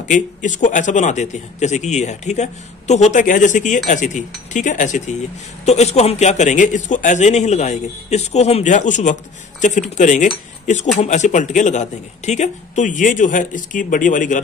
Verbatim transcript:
कि इसको ऐसा बना देते हैं जैसे कि ये है, ठीक है। तो होता क्या है, जैसे कि ये ऐसी थी, ठीक है, ऐसी थी ये, तो इसको हम क्या करेंगे, इसको ऐसे नहीं लगाएंगे, इसको हम जो है उस वक्त जब फिट करेंगे इसको हम ऐसे पलट के लगा देंगे, ठीक है। तो ये जो है इसकी बड़ी वाली